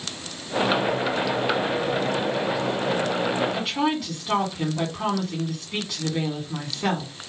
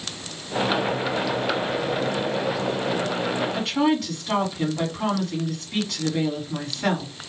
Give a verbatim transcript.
I tried to stop him by promising to speak to the bailiff myself.